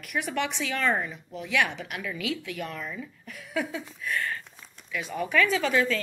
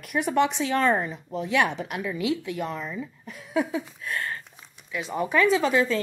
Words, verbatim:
Here's a box of yarn. Well, yeah, but underneath the yarn, there's all kinds of other things.